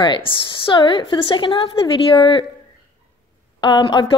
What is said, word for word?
Alright, so for the second half of the video, um, I've got